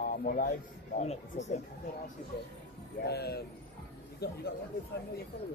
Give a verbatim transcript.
I'm alive. You know, it's okay. Yeah. Um, you got you got one with family, your followers.